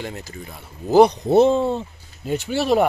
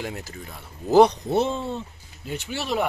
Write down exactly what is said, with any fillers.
kilometer yürüdü. Oh oh. Ne explicato là?